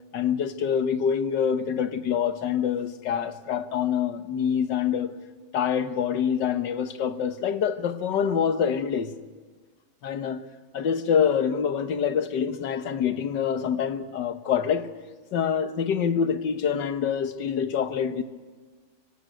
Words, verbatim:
and just uh, we going uh, with the dirty clothes and uh, sca- scrapped on uh, knees and uh, tired bodies and never stopped us. Like the, the fun was the endless. And uh, I just uh, remember one thing, like the stealing snacks and getting uh, sometime uh, caught, like uh, sneaking into the kitchen and uh, steal the chocolate with